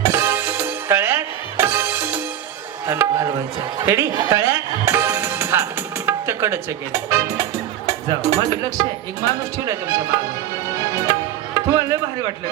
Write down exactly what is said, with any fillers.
तळ्यात हलवायचं रेडी तळ्यात हा तकडच गेले जाऊ माझं लक्ष आहे एक माणूस ठेवलाय तुमच्या मागे तुम्हाला लय भारी वाटलं